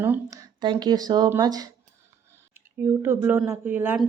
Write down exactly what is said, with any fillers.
Thank you so much. యూట్యూబ్లో నాకు ఇలాంటి